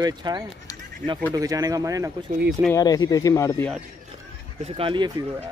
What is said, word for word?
अच्छा है ना फोटो खिंचाने का मन है ना कुछ, क्योंकि इसने यार ऐसी तैसी मार दी आज। जैसे कहाँ लिए फिर यार।